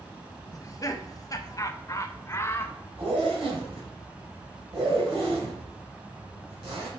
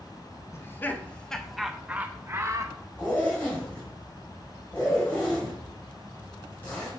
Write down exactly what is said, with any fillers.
(no speech)